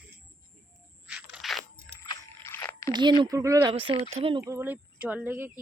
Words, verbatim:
গিয়ে নুপুরগুলোর ব্যবস্থা করতে হবে। নুপুরগুলো জল লেগে কি